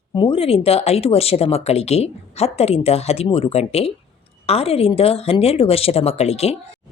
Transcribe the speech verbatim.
ಮೂರರಿಂದ ಐದು ವರ್ಷದ ಮಕ್ಕಳಿಗೆ ಹತ್ತರಿಂದ ಹದಿಮೂರು ಗಂಟೆ, ಆರರಿಂದ ಹನ್ನೆರಡು ವರ್ಷದ ಮಕ್ಕಳಿಗೆ